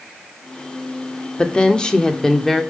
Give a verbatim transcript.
But then she had been very